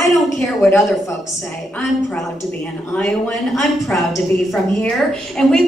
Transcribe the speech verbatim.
I don't care what other folks say. I'm proud to be an Iowan. I'm proud to be from here. And we